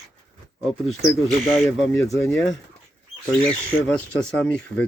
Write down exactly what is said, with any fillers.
Oprócz tego, że daję wam jedzenie, to jeszcze was czasami chwycę.